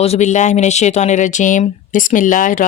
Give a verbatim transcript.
औज़ुबिल्लाहि मिनश्शैतानिर्रजीम बिस्मिल्लाहिर्रहमानिर्रहीम।